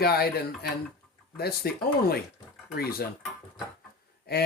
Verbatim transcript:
guide, and, and that's the only reason.